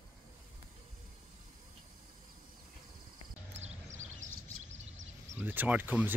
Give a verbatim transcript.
When the tide comes